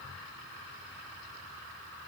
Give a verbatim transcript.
(no speech)